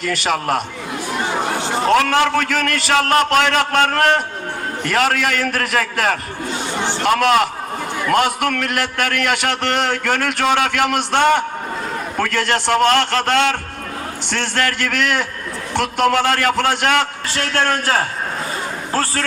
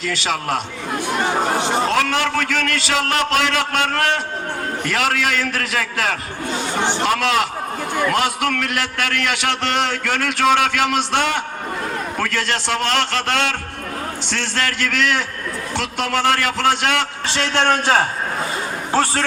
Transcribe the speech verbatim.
İnşallah. Onlar bugün inşallah bayraklarını yarıya indirecekler. Ama mazlum milletlerin yaşadığı gönül coğrafyamızda bu gece sabaha kadar sizler gibi kutlamalar yapılacak. Bir şeyden önce bu süre